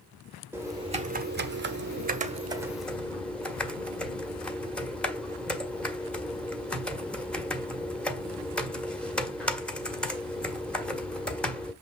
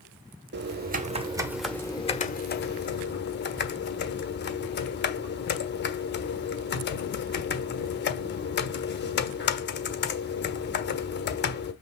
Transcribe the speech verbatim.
(no speech)